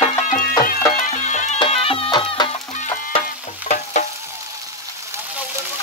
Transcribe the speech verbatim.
(no speech)